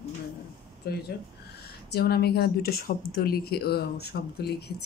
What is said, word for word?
প্রয়োজন। যেমন আমি এখানে দুটো শব্দ লিখে শব্দ লিখেছি